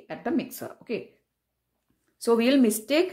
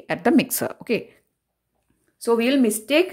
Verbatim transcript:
at the mixer. Okay. So we will mistake